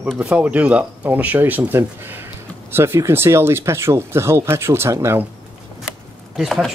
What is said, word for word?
But before we do that, I want to show you something. So if you can see all these petrol, the whole petrol tank now, this petrol